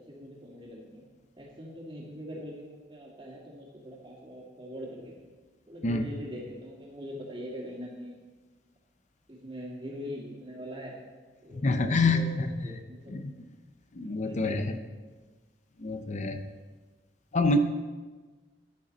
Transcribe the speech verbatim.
मुझे समझने लगती है। एक्शन जो कहीं भी अगर में आता है तो मैं उसको थोड़ा पास फॉरवर्ड करके थोड़ा चीज़ें भी देख लेता हूँ कि मुझे बताइए कि कहीं ना कहीं इसमें हीरो ही दिखने वाला है। वो तो है वो तो है। अब